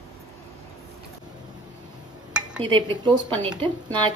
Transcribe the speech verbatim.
இதை இப்படி க்ளோஸ் பண்ணிட்டு நான்